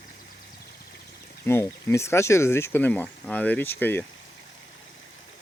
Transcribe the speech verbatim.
Ну, містка через річку нема, але річка є.